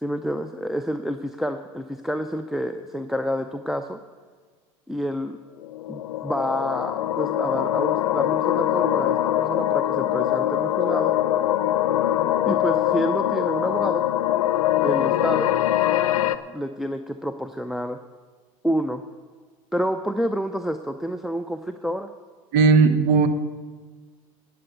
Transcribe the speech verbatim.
¿Sí me entiendes? Es el, el fiscal. El fiscal es el que se encarga de tu caso y él va pues, a, dar, a darle un citatorio a esta persona para que se presente en el juzgado. Y pues si él no tiene un abogado, el Estado le tiene que proporcionar uno. Pero, ¿por qué me preguntas esto? ¿Tienes algún conflicto ahora? Um,